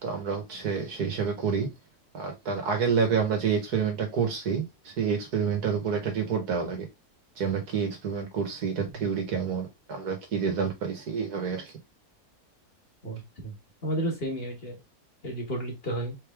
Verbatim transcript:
তো আমরা হচ্ছে সেই হিসাবে করি। আর তার আগের ল্যাবে আমরা যে এক্সপেরিমেন্টটা করছি, সেই এক্সপেরিমেন্টটার উপর একটা রিপোর্ট দেওয়া লাগে। যে আমরা কি এক্সপেরিমেন্ট করছি, এটার থিওরি কেমন, আমরা কি রেজাল্ট পাইছি, এইভাবে আর কি। আমাদেরও সেমই হয়েছে, রিপোর্ট লিখতে হয়।